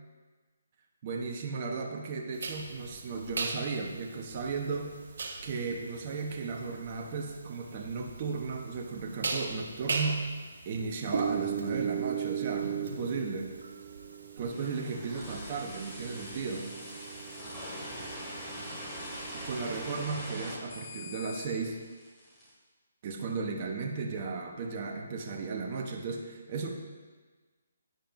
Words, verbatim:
Buenísimo, la verdad, porque de hecho nos- nos- yo no sabía, y acá estaba viendo que no sabía que la jornada, pues, como tal nocturna, o sea, con recargo nocturno, iniciaba a las nueve de la noche, o sea, no es posible. ¿Cómo es posible que empiece tan tarde? No tiene sentido. Con la reforma, que es a partir de las seis, que es cuando legalmente ya, pues, ya empezaría la noche. Entonces, eso